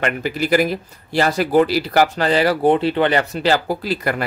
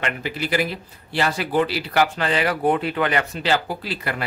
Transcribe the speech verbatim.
Button पे click करेंगे, यहाँ से गोट इट का ऑप्शन आ जाएगा, गोट इट वाले ऑप्शन पे आपको क्लिक करना है।